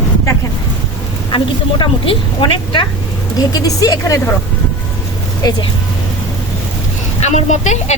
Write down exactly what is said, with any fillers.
দেখেন আমি কিন্তু মোটামুটি অনেকটা ঢেকে দিচ্ছি। এখানে ধরো এই যে আমার মতে